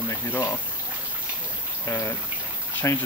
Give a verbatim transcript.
Make it off. Uh, change